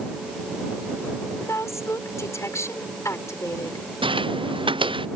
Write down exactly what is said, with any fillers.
Foul smoke detection activated.